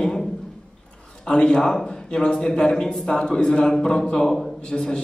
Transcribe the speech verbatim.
Alija je vlastně termín státu Izrael proto, že se